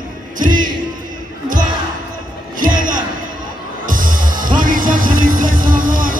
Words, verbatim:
trzy, dwa, jeden. Drogi zaczęli